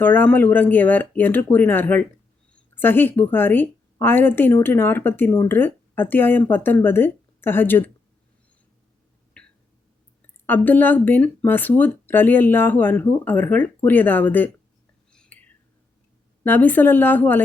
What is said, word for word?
தொழாமல் உறங்கியவர் என்று கூறினார்கள். சஹீஹ் புகாரி ஆயிரத்தி நூற்றி நாற்பத்தி மூன்று அத்தியாயம் பத்தொன்பது தஹஜுத். அப்துல்லாஹ் பின் மசூத் ரலியல்லாஹு அன்ஹு அவர்கள் கூறியதாவது, நபி ஸல்லல்லாஹு அலைஹி